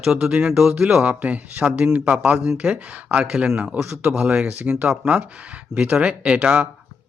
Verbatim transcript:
চোদ্দো দিনের ডোজ দিল, আপনি সাত দিন বা পাঁচ দিন খেয়ে আর খেলেন না, ওষুধ তো ভালো হয়ে গেছে, কিন্তু আপনার ভিতরে এটা